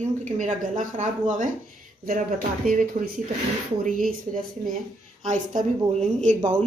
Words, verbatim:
हूँ क्योंकि मेरा गला ख़राब हुआ हुआ है, ज़रा बताते हुए थोड़ी सी तकलीफ़ हो रही है, इस वजह से मैं आहिस्ता भी बोल रही हूँ। एक बाउल